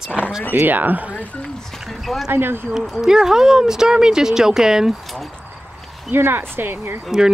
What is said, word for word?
Yeah. I know he'll. You're home, Stormy. Just joking. You're not staying here. You're